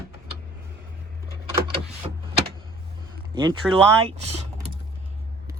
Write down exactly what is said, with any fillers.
Entry lights.